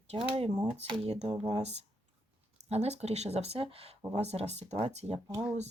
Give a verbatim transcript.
почуття, емоції до вас. Але, скоріше за все, у вас зараз ситуація паузи.